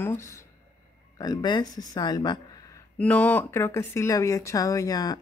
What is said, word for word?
Tal vez se salva. No, creo que sí le había echado ya